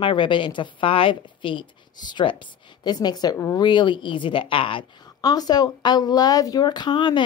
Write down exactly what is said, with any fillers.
my ribbon into five feet strips. This makes it really easy to add. Also, I love your comments.